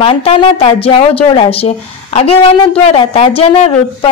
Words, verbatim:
માનતાના તાજિયાઓ જોડાશે। આગેવાનો દ્વારા તાજિયાના રૂટ પર